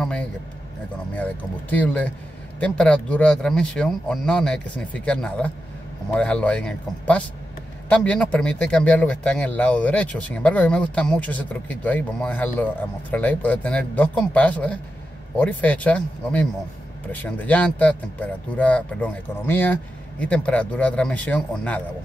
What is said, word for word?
economía de combustible, temperatura de transmisión o none, que significa nada. Vamos a dejarlo ahí en el compás. También nos permite cambiar lo que está en el lado derecho. Sin embargo, a mí me gusta mucho ese truquito ahí. Vamos a dejarlo, a mostrarle ahí. Puede tener dos compases, ¿eh? Hora y fecha, lo mismo. Presión de llanta, temperatura, perdón, economía y temperatura de transmisión o nada.